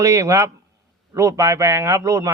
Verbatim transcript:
รีบครับรูดปลายแปรงครับรูดมา